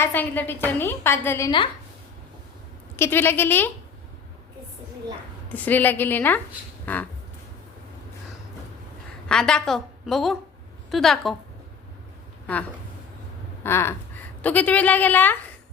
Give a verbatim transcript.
काय सांगितलं टीचरनी? पाच झाले ना? कितवीला गेली? तिसरीला. तिसरीला गेली ना? हां हां दाखव बघू, तू दाखव. हां हां तू कितवीला गेला?